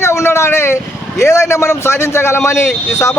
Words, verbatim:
ఉన్నాడనే ఏదైనా మనం సాధించగలమని ఈ సభ